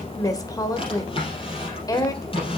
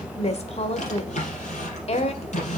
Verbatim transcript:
Miss Paula Clinton, Eric